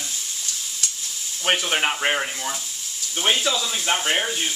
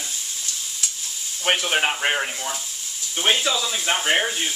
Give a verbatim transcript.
wait till they're not rare anymore. The way you tell something's not rare is you